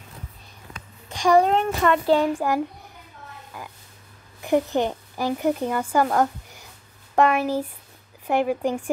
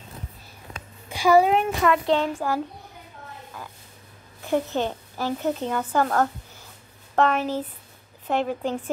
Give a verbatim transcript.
Coloring, card games, and uh, cooking and cooking are some of Barney's favorite things to